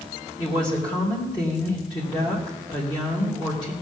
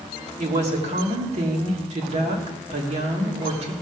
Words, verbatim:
It was a common thing to duck a young or to